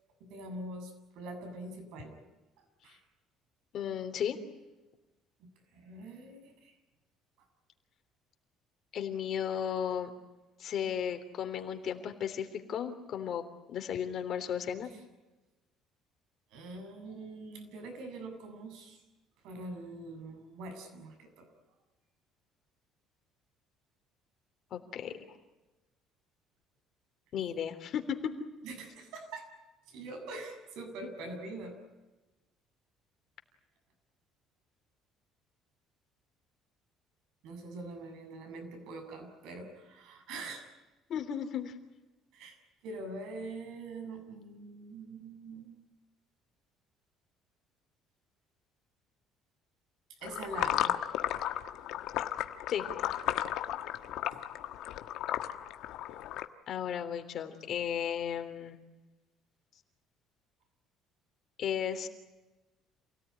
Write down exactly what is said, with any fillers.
digamos, plato principal. Mm, sí, Ok. el mío se come en un tiempo específico, como desayuno, almuerzo o cena. Mm, fíjate que yo lo como s- para el almuerzo más que todo. Ok, ni idea. Y yo, súper perdida. No sé, solo me viene a la mente pollo cap, pero quiero ver. mm, es salado. Sí, ahora voy yo. Em, es